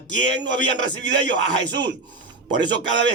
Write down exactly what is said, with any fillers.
¿Quién no habían recibido ellos? A Jesús. Por eso cada vez